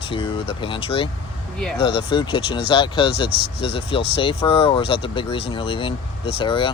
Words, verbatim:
to the pantry. Yeah. The the food kitchen. Is that because it's does it feel safer, or is that the big reason you're leaving this area?